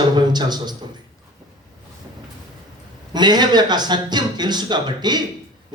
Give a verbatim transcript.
అనుభవించాల్సి వస్తుంది. నెహెమ్యాకు ఆ సత్యం తెలుసు కాబట్టి